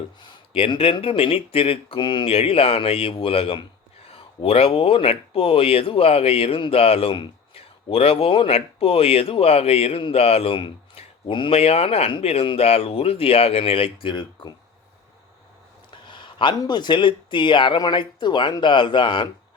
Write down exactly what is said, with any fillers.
என்றென்று மெனித்திருக்கும் எழிலான இவ்வுலகம். உறவோ நட்போ எதுவாக இருந்தாலும் உறவோ நட்போ எதுவாக இருந்தாலும் உண்மையான அன்பிருந்தால் உறுதியாக நிலைத்திருக்கும். அன்பு செலுத்தி அரவணைத்து வாழ்ந்தால்தான்